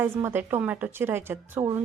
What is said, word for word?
साईजमध्ये टोमॅटो चिरायच्यात. चोळून